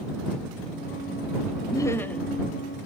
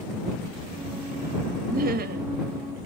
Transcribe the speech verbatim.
(no speech)